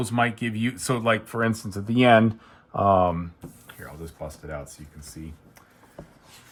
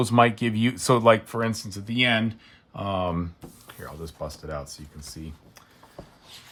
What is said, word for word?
Those might give you, so like for instance at the end, um, here I'll just bust it out so you can see.